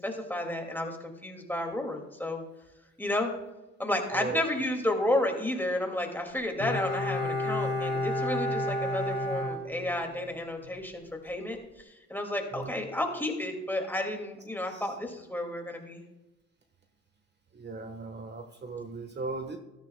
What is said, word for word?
specify that, and I was confused by Aurora. So, you know, I'm like, I've Yeah. never used Aurora either, and I'm like, I figured that out, and I have an account, and it's really just like another form of A I data annotation for payment. And I was like, okay, I'll keep it, but I didn't, you know, I thought this is where we were gonna be. Yeah, no, absolutely. So